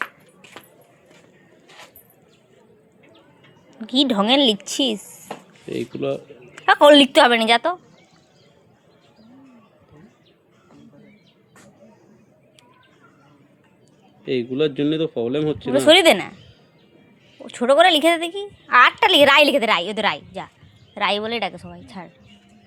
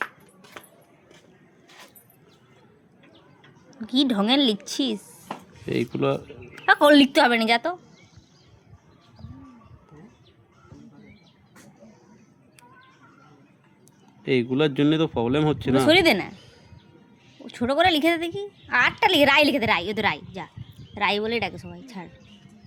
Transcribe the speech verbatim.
কি ঢঙের লিখছিস এইগুলো? আর লিখতে হবে না, যা তো। এইগুলোর জন্য তো প্রবলেম হচ্ছে না। সরিয়ে দে না, ছোট করে লিখে দে দেখি। আটটা লিখে রায় লিখে দে, রায় ওদের রায়, যা রায় বলে ডাকে সবাই, ছাড়।